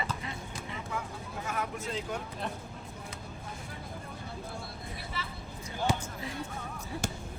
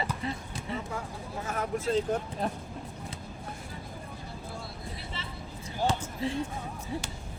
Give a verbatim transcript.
Makahabol sa ikot.